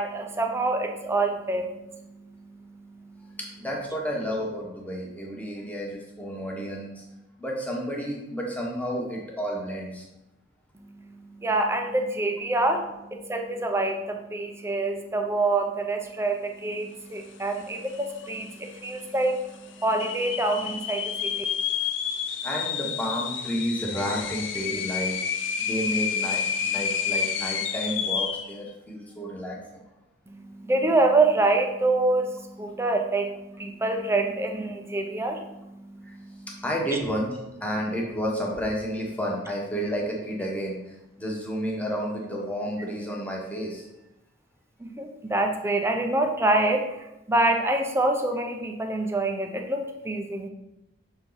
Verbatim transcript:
Uh, somehow it's all blends. That's what I love about Dubai. Every area has its own audience, but somebody, but somehow it all blends. Yeah, and the J B R itself is a vibe. The beaches, the walk, the restaurant, the gates, and even the streets. It feels like holiday town inside the city. And the palm trees wrapped in fairy lights, they make night, night like nighttime walks there feel so relaxing. Did you ever ride those scooter like people rent in J B R? I did once, and it was surprisingly fun. I felt like a kid again, just zooming around with the warm breeze on my face. That's great. I did not try it, but I saw so many people enjoying it. It looked pleasing.